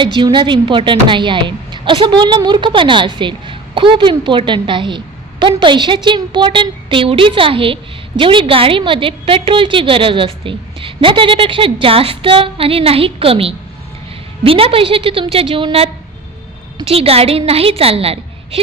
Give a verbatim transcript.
जीवनात इम्पॉर्टंट नाही आहे असं बोलणं मूर्खपणा असेल. खूप इम्पॉर्टंट आहे, पण पैशाची इम्पॉर्टंट तेवढीच आहे जेवढी गाडीमध्ये पेट्रोलची गरज असते, ना त्याच्यापेक्षा जास्त आणि नाही कमी. बिना पैशाची तुमच्या जीवनात ची गाडी नाही चालणार.